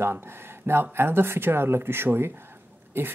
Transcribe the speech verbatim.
done. Now another feature I would like to show you, if